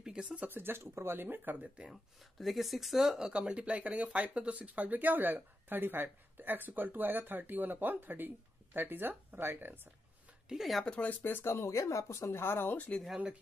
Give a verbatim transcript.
Multiplication सबसे just ऊपर वाले में कर देते हैं। तो देखिए सिक्स का मल्टीप्लाई करेंगे फाइव में तो सिक्स फाइव में क्या हो जाएगा थर्टी फाइव, तो एक्स इक्वल टू आएगा thirty one upon thirty, that is a right answer. ठीक है, यहाँ पे थोड़ा स्पेस कम हो गया, मैं आपको समझा रहा हूँ इसलिए ध्यान रखिए।